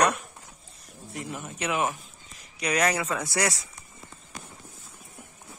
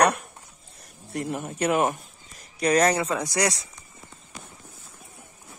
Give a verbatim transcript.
Sí, no, quiero que vean el francés.